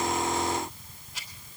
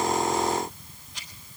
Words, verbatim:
(no speech)